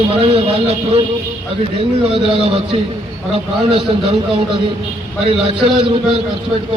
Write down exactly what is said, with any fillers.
మన మీద వాడినప్పుడు అవి డెంగ్యూ వ్యాధిలాగా వచ్చి మన ప్రాణ నష్టం జరుగుతూ ఉంటుంది. మరి లక్షలాది రూపాయలు ఖర్చు పెట్టుకో